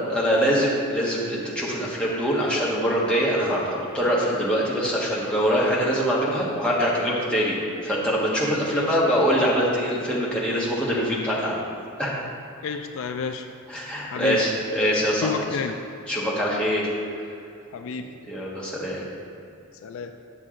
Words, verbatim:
انا لازم لازم انت تشوف الافلام دول عشان المره الجايه انا هضطر اقفل دلوقتي بس عشان لو ورايا حاجه لازم اعملها وهرجع اكلمك تاني، فانت لما تشوف الافلام بقى بقى قول لي عملت ايه، الفيلم كان ايه، لازم اخد الريفيو بتاعك عنه. قشطة يا باشا حبيبي. ماشي ماشي يا اشوفك صاحبي، تاني اشوفك على خير. حبيبي يلا سلام. سلام.